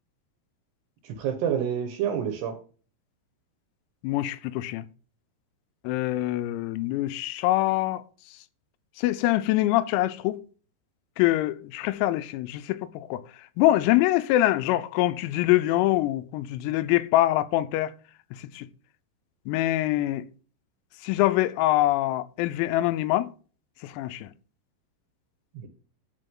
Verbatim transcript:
Tu préfères les chiens ou les chats? Moi, je suis plutôt chien. Euh, le chat, c'est c'est un feeling naturel, je trouve, que je préfère les chiens. Je sais pas pourquoi. Bon, j'aime bien les félins, genre comme tu dis le lion ou comme tu dis le guépard, la panthère, ainsi de suite. Mais si j'avais à élever un animal, ce serait un chien.